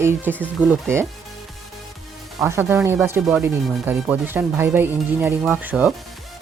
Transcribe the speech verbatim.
এই কেসেসগুলোতে অসাধারণ এই বাসটি বডি নির্মাণকারী প্রতিষ্ঠান ভাই ভাই ইঞ্জিনিয়ারিং ওয়ার্কশপ